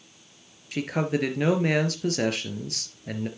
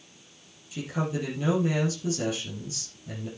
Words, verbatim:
She coveted no man's possessions, and